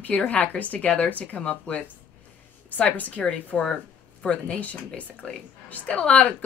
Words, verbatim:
computer hackers together to come up with cybersecurity for, for the nation, basically. She's got a lot of